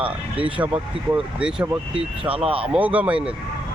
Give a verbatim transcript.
దేశభక్తి దేశభక్తి చాలా అమోఘమైనది.